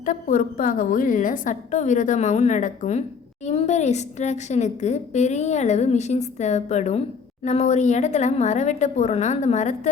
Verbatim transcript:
சட்டப்பொறுப்பாகவோ இல்லை சட்டவிரோதமாகவும் நடக்கும். டிம்பர் எக்ஸ்ட்ராக்ஷனுக்கு பெரிய அளவு மிஷின்ஸ் தேவைப்படும். நம்ம ஒரு இடத்துல மரம் வெட்ட போகிறோன்னா அந்த மரத்தை